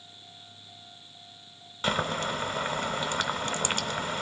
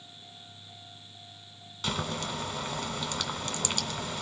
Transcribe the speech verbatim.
(no speech)